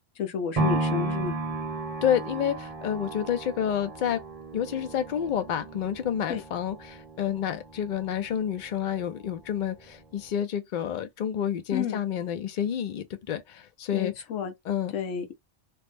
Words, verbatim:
就是我是女生是吗？对，因为呃，我觉得这个在尤其是在中国吧，可能这个买对。房，呃，男这个男生女生啊，有有这么一些这个中国语境下嗯。面的一些意义，对不对？所以没错，嗯。对。